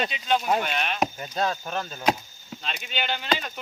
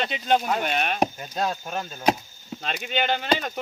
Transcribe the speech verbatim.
చెట్టు లాగా పెద్ద తురందులో నరికి తీయడమే